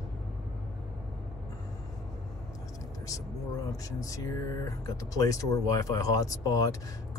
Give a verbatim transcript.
I think there's some more options here. Got the Play Store Wi-Fi hotspot.